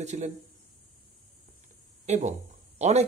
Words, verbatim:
ছিলেন এবং অনেক